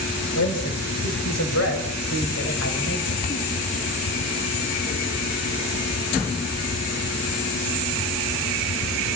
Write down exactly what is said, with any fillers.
For instance, this piece of bread creates an Italian pizza.